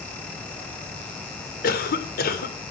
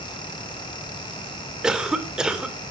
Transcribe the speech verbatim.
(no speech)